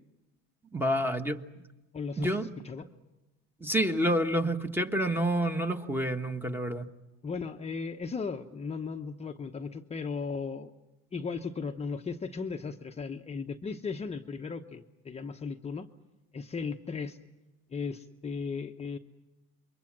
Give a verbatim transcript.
Va, yo, ¿O los has yo, escuchado? sí, lo- los escuché, pero no, no los jugué nunca, la verdad. Bueno, eh, eso no, no, no te voy a comentar mucho, pero igual su cronología está hecho un desastre. O sea, el, el de PlayStation, el primero que se llama Solituno, es el tres. Este,